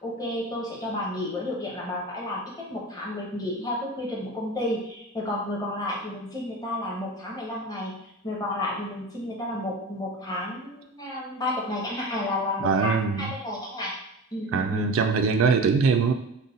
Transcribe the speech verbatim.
Ok, tôi sẽ cho bà nghỉ với điều kiện là bà phải làm ít nhất một tháng mới nghỉ theo cái quy trình của công ty. Rồi còn người còn lại thì mình xin người ta là một tháng mười lăm ngày, người còn lại thì mình xin người ta là một một tháng à, ba chục ngày chẳng hạn, à, là là một tháng À, hai mươi ngày chẳng hạn. Ừ, ừ, ừ. à trong thời gian đó thì tuyển thêm nữa.